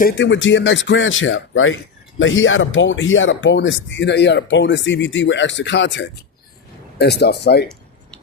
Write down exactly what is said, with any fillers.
Same thing with D M X Grand Champ, right? Like he had a bon- he had a bonus, you know, he had a bonus D V D with extra content and stuff, right?